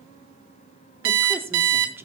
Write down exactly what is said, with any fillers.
The Christmas angel.